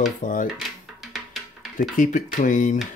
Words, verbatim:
Fight to keep it clean.